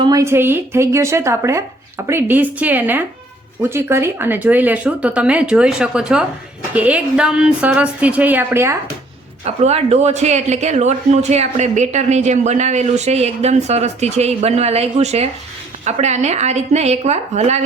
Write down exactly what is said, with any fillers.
સમય છે એ થઈ ગયો છે તો આપણે આપણી ડીશ છે એને ઊંચી કરી અને જોઈ લેશું. તો તમે જોઈ શકો છો કે એકદમ સરસથી છે એ આપણે આ આપણું આ ડો છે એટલે કે લોટનું છે આપણે બેટરની જેમ બનાવેલું છે એકદમ સરસથી છે એ બનવા લાગ્યું છે. આપણે આને આ રીતના એકવાર હલાવી